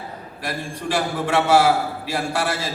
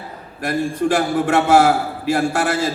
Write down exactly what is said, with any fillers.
dan sudah beberapa diantaranya